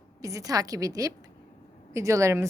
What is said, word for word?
Bizi takip edip videolarımızı